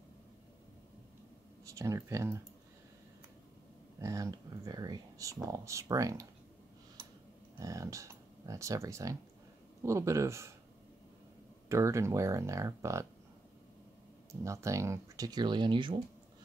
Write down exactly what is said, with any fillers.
standard pin, and a very small spring. And that's everything. A little bit of dirt and wear in there, but nothing particularly unusual.